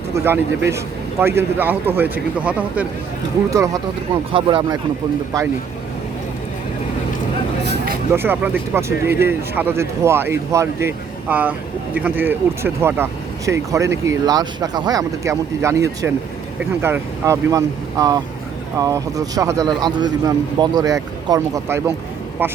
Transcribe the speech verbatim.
তো জানি যে বেশ কয়েকজন কিন্তু আহত হয়েছে, কিন্তু হতাহতের গুরুতর হতাহতের কোনো খবর আমরা এখনো পর্যন্ত পাইনি। দর্শক আপনারা দেখতে পাচ্ছেন যে এই যে সাদা যে ধোঁয়া, এই ধোঁয়ার যে যেখান থেকে উঠছে ধোঁয়াটা, সেই ঘরে নাকি লাশ রাখা হয়, আমাদেরকে এমনটি জানিয়েছেন এখানকার বিমান হযরত শাহজালাল আন্তর্জাতিক বিমান বন্দরে এক কর্মকর্তা। এবং